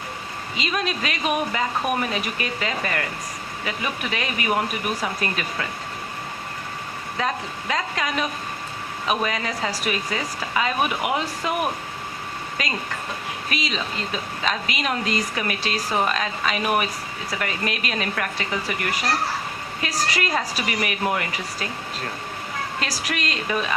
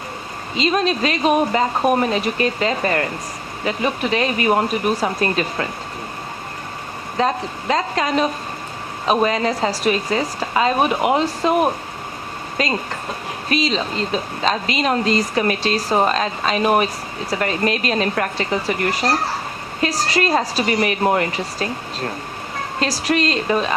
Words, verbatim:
Even if they go back home and educate their parents, that look, today we want to do something different. That, that kind of awareness has to exist. I would also think, feel, I've been on these committees, so I, I know it's, it's a very, maybe an impractical solution. History has to be made more interesting. Yeah. History, the